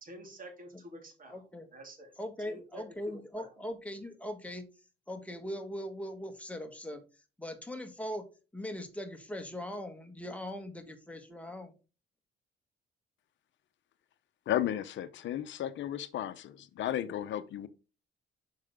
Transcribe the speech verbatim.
ten seconds to expound. Okay. That's it. Okay. Okay. Okay. You okay? Okay. We'll we'll we'll we'll set up, sir. But twenty-four minutes, Dougie Fresh, your own, your own, Dougie Fresh, your own. That man said ten second responses. That ain't gonna help you.